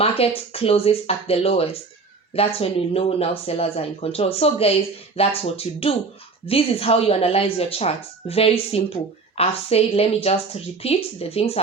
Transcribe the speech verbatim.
market closes at the lowest, that's when you know now sellers are in control. So guys, that's what you do. This is how you analyze your charts. Very simple. I've said, let me just repeat the things